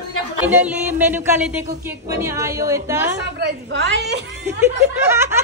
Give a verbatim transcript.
Finally, menu quality ko cake pa ni Ayo ita. Surprise, bye.